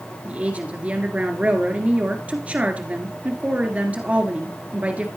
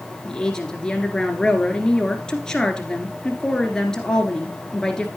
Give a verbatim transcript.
The agent of the Underground Railroad in New York took charge of them and forwarded them to Albany, and by different